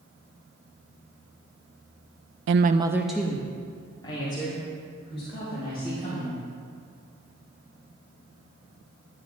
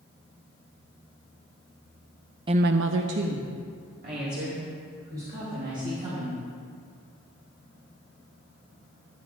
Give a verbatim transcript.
"And my mother, too," I answered, "whose coffin I see coming."